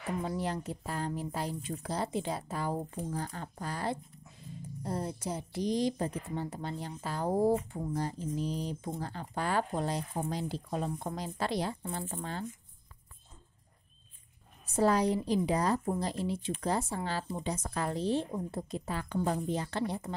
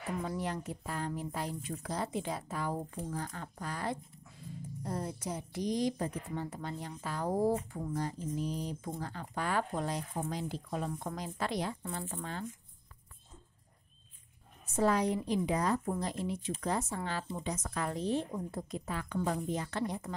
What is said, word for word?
temen yang kita mintain juga tidak tahu bunga apa. E, jadi bagi teman-teman yang tahu bunga ini bunga apa, boleh komen di kolom komentar ya teman-teman. Selain indah, bunga ini juga sangat mudah sekali untuk kita kembang biakan ya teman-teman.